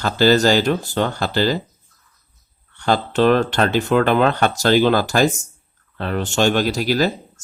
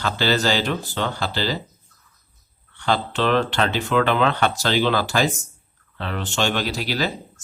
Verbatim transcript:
সাতেৰে যায় এটো সো সাতেৰে সাতৰ চৌত্ৰিশ আমাৰ সাত চাৰি গুণ আঠাইশ আৰু ছয় বাকি থাকিলে